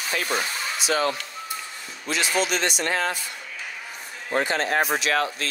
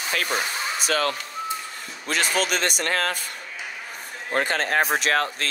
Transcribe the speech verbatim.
paper. So we just folded this in half. We're gonna kind of average out the